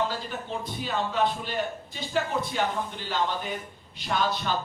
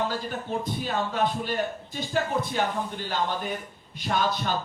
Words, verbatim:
আমরা যেটা করছি আমরা আসলে চেষ্টা করছি আলহামদুলিল্লাহ আমাদের সাত সাত